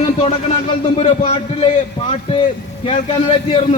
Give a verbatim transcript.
തുടക്കണാക്കൾ തുമ്പൊരു പാട്ടില് പാട്ട് കേൾക്കാനിട ചേർന്നു.